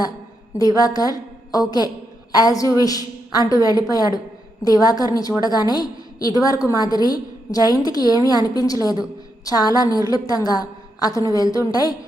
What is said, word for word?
Diwakar okay as you wish అంటూ వెళ్ళిపోయాడు. దివాకర్ని చూడగానే ఇదివరకు మాదిరి జయంతికి ఏమీ అనిపించలేదు. చాలా నిర్లిప్తంగా అతను వెళ్తుంటే